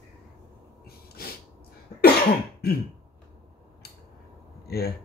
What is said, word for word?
Yeah.